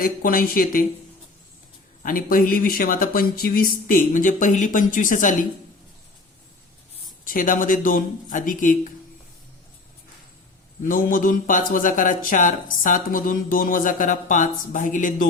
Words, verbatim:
एकोणऐंशी येते आणि पहिली विषम आता पंचवीस ते म्हणजे पहिली पंचवीसच आली, छेदामध्ये दोन अधिक एक, नऊ मधून पाच वजा करा चार, सात मधून दोन वजा करा पाच भागिले दोन.